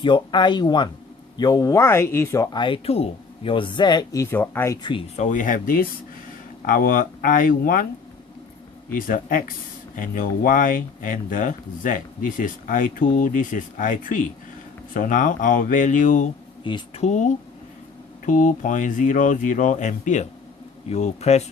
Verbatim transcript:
your I one. Your Y is your I two. Your Z is your I three. So we have this. Our I one is the X and your Y and the Z. This is I two. This is I three. So now our value is two, two point zero zero ampere. You press